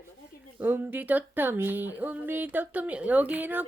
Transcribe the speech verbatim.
은비 떴다미 은비 떴다미 여기는